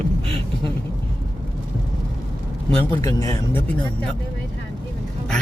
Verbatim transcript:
เมืองเพิ่นก็งามเด้อพี่น้องเนาะ